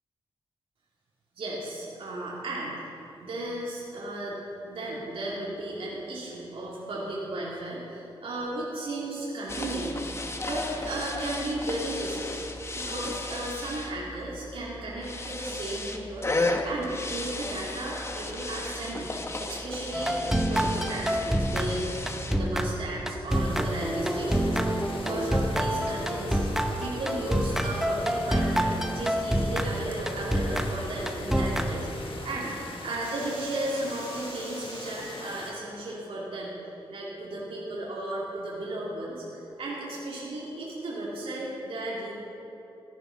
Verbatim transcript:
Yes, uh, and there's uh, then there will be an issue of public Wi-Fi, uh, which seems convenient but uh, can be very risky because uh, some hackers can connect to the same network and take the data people are sending, especially in public transport where the bus stands or the railway stations. Because of these tunnels, people use uh, public Wi-Fi, which is easily available available for them in their house. And uh, they will share some of the things which are uh, essential for them, like to the people or to the beloved ones. And especially if the website they are